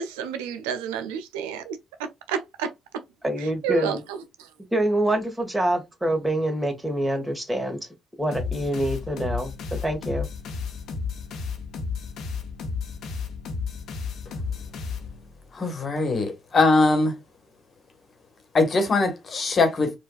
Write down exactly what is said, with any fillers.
Somebody who doesn't understand. You're, You're welcome. Doing a wonderful job probing and making me understand what you need to know. So thank you. All right. Um, I just want to check with